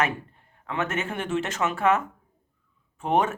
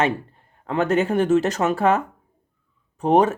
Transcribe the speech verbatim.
Nine. আমাদের এখানে দুইটা সংখ্যা ফোর